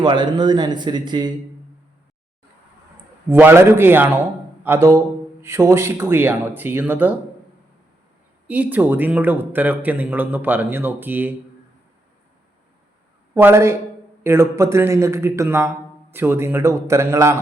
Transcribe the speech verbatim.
വളരുന്നതിനനുസരിച്ച് വളരുകയാണോ അതോ ശോഷിക്കുകയാണോ ചെയ്യുന്നത്? ഈ ചോദ്യങ്ങളുടെ ഉത്തരമൊക്കെ നിങ്ങളൊന്ന് പറഞ്ഞു നോക്കിയേ. വളരെ എളുപ്പത്തിൽ നിങ്ങൾക്ക് കിട്ടുന്ന ചോദ്യങ്ങളുടെ ഉത്തരങ്ങളാണ്.